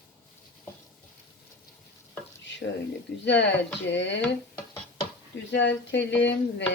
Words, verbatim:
Şöyle güzelce düzeltelim ve